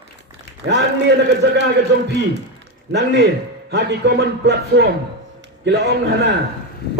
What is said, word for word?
Yang ni nak jaga ke jompi, nang ni haki common platform, kila ong hana.